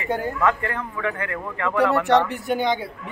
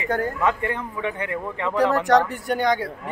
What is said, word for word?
करें बात करें हम वोडा ठहरे वो क्या बोला चार बीस जने आ गए।